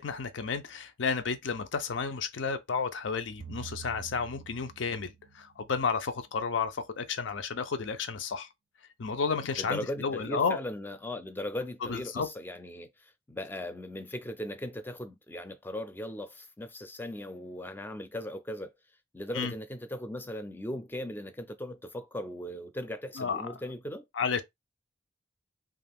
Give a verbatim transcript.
إحنا كمان لأ أنا بقيت لمّا بتحصل معايا مشكلة باقعد حوالي نُص ساعة، ساعة وممكن يوم كامل، عقبال ما أعرف آخُد قرار وأعرف آخُد action علشان آخُد الaction الصح. الموضوع ده ما كانش عندي للدرجة في دي الأول التغيير آه، فعلًا آه، للدرجة دي التغيير بالضبط. أثّر يعني بقى م من فكرة إنّك أنت تاخد يعني قرار يالّا في نفس الثانية وأنا هاعمل كذا أو كذا، لدرجة إمم. إنّك أنت تاخد مثلًا يوم كامل إنّك أنت تقعد تفكّر و وترجع تحسب الأمور آه، تاني وكده؟ على